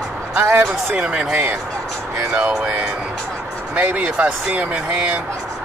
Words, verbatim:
I haven't seen them in hand, you know, and maybe if I see them in hand,